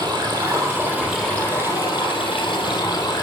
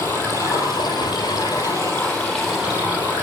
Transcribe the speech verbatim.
(no speech)